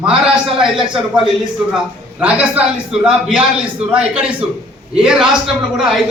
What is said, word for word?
మహారాష్ట్రలో ఐదు లక్షల రూపాయలు ఇల్లు ఇస్తుర్రా, రాజస్థాన్ ఇస్తుర్రా, బీహార్లు ఇస్తుర్రా, ఎక్కడ ఇస్తుర్రు? ఏ రాష్ట్రంలో కూడా ఐదు